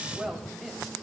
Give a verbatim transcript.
Well, you missed.